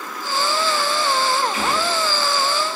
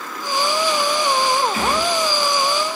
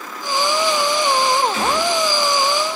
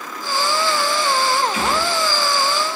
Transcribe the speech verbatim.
(no speech)